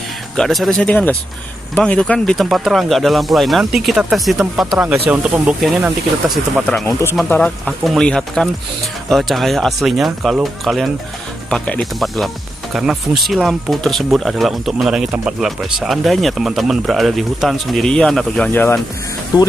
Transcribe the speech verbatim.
Gak ada setting-settingan guys. Bang, itu kan di tempat terang, gak ada lampu lain. Nanti kita tes di tempat terang guys ya. Untuk pembuktiannya nanti kita tes di tempat terang. Untuk sementara aku melihatkan uh, cahaya aslinya kalau kalian pakai di tempat gelap. Karena fungsi lampu tersebut adalah untuk menerangi tempat gelap guys. Seandainya teman-teman berada di hutan sendirian atau jalan-jalan